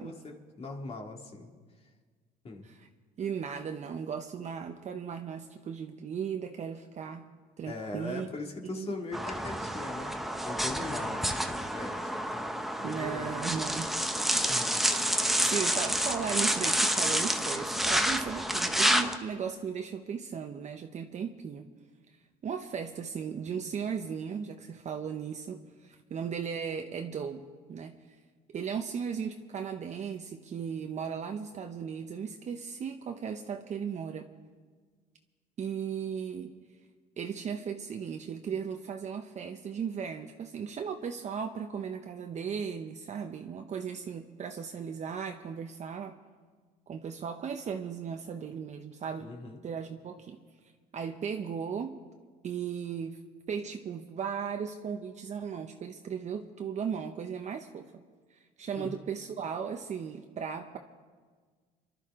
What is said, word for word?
Você, normal, assim. Hum. E nada, não. Gosto nada. Não quero mais não esse tipo de vida. Quero ficar É, é tranquila. por isso que tu sumiu e ficou aqui, né? Não entendi nada. Não, não. Sim, tá falando isso daí que falou isso hoje. Tá pensando, esse negócio que me deixou pensando, né? Já tem um tempinho. Uma festa, assim, de um senhorzinho, já que você falou nisso. O nome dele é, é Doe, né? Ele é um senhorzinho, tipo, canadense, que mora lá nos Estados Unidos. Eu me esqueci qual que é o estado que ele mora. E ele tinha feito o seguinte, ele queria fazer uma festa de inverno. Tipo assim, chamar o pessoal pra comer na casa dele, sabe? Uma coisinha assim, pra socializar e conversar com o pessoal. Conhecer a vizinhança dele mesmo, sabe? Uhum. Interagir um pouquinho. Aí ele pegou e fez, tipo, vários convites à mão. Tipo, ele escreveu tudo à mão, a coisinha mais fofa. Chamando o Hum. pessoal, assim, pra, pra